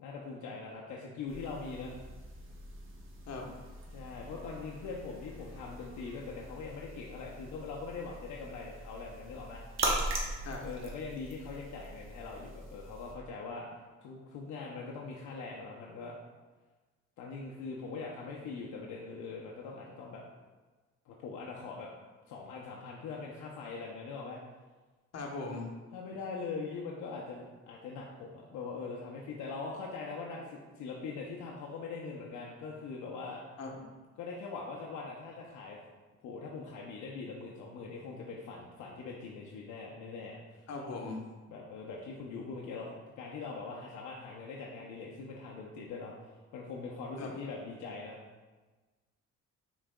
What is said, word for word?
น่าจะภูมิใจนะครับแต่สกิลที่เรามีนะครับใช่เพราะตอนนี้เพื่อนผมที่ผมทำดนตรีด้วยแต่เขาก็ยังไม่ได้เก่งอะไรคือเราก็ไม่ได้หวังจะได้กำไรจากเขาแหละนึกออกไหมเออแต่ก็ยังดีที่เขายังจ่ายเงินให้เราอยู่เออเขาก็เข้าใจว่าทุกทุกงานมันก็ต้องมีค่าแรงแล้วมันก็ตอนนี้คือผมก็อยากทำให้ฟรีอยู่แต่ประเด็นเออมันก็ต้องอาจจะต้องแบบผมอาจจะขอแบบสองพันสามพันเพื่อเป็นค่าไฟอะไรแบบนี้นึกออกไหมครับผมถ้าไม่ได้เลยมันก็อาจจะอาจจะหนักผมแบบว่าเออเราทำให้ฟรีแต่เราก็เข้าใจแล้วว่านักศิลปินเนี่ยที่ทำเขาก็ไม่ได้เงินเหมือนกันก็คือแบบว่าก็ได้แค่หวังว่าสักวันถ้าจะขายโหถ้าผมขายบีได้บีละหมื่นสองหมื่นนี่คงจะเป็นฝันฝันที่เป็นจริงในชีวิตแน่แน่ครับผมแบบเออแบบที่คุณอยู่พูดเมื่อกี้เราการที่เราแบบว่าสามารถหาเงินได้จากงานดีเล็กซึ่งเป็นทางดนตรีด้วยเนาะมันคงเป็นความรู้สึกที่แบบดีใจนะ